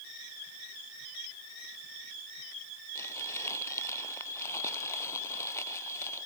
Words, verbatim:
(no speech)